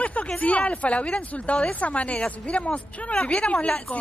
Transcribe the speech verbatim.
Que si no. Alfa la hubiera insultado de esa manera, si hubiéramos, Yo no la si hubiéramos la, si